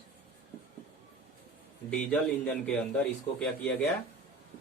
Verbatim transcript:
diesel engine के अंदर इसको क्या किया गया,